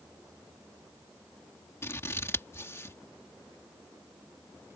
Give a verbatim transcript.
(no speech)